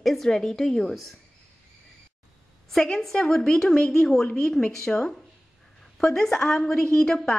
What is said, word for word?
is ready to use. Second step would be to make the whole wheat mixture. For this I am going to heat a pan